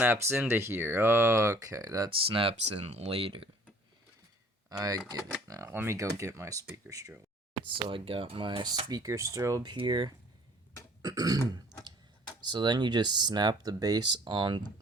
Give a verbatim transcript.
snaps into here. Okay, that snaps in later. I get it now. Let me go get my speaker strobe. So I got my speaker strobe here. So then you just snap the base on